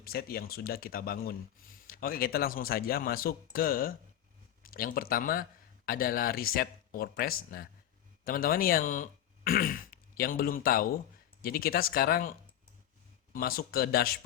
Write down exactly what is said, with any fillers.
website yang sudah kita bangun. Oke, kita langsung saja masuk ke yang pertama adalah reset WordPress. Nah, teman-teman yang yang belum tahu, jadi kita sekarang masuk ke dashboard